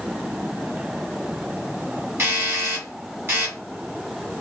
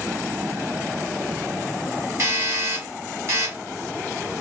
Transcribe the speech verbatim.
(no speech)